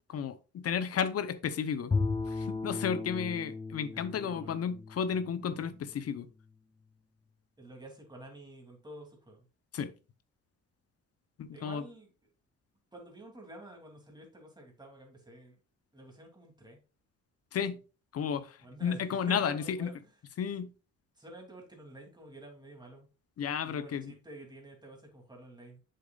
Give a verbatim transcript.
como tener hardware específico. No sé por qué me, me encanta como cuando un juego tiene como un control específico. Es lo que hace Konami con todos sus juegos. Sí. Como... Igual, cuando vimos el programa, cuando salió esta cosa que estábamos acá en P C, le pusieron como un tres. Sí, como, bueno, es como nada, ni siquiera. Sí. Solamente porque en online como que era medio malo. Ya, pero que... El chiste que tiene esta cosa es como jugarlo online.